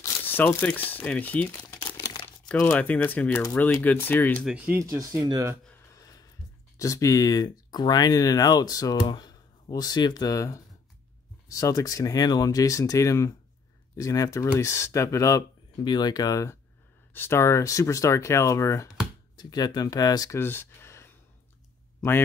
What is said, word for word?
Celtics and Heat go, I think that's going to be a really good series. The Heat just seem to just be grinding it out, so we'll see if the Celtics can handle them. Jason Tatum is going to have to really step it up and be like a star, superstar caliber to get them past, because